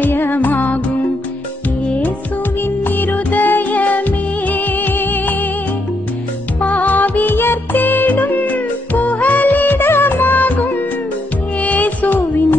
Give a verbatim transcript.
ஜெயமாகும் இயேசுவின் இருதயமே. பாவியர் தேடும் புகலிடமாகும் இயேசுவின்